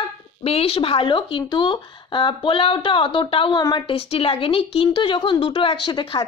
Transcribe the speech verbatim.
বেশ ভালো, কিন্তু পোলাওটা অতটাও আমার টেস্টি লাগেনি। কিন্তু যখন দুটো একসাথে খা